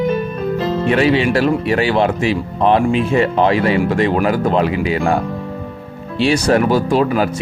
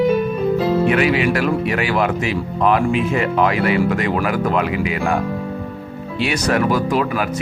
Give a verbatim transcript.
இறைவேண்டலும் இறை வார்த்தையும் ஆன்மீக ஆயுதம் என்பதை உணர்ந்து வாழ்கின்றேனா? இயேசு அனுபவத்தோடு நற்செய்தி